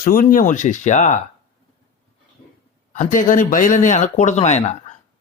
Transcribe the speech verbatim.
శూన్యము శిష్య, అంతేగాని బయలని అనకూడదు నాయన.